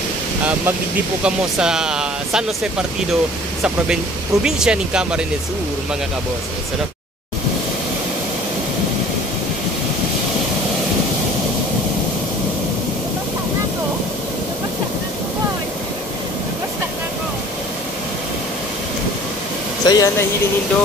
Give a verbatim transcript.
uh, magdigdi po kamo sa San Jose Partido sa probin probinsya ng Camarines Sur, mga kaboses. Ano? So yan, nahiling Indo.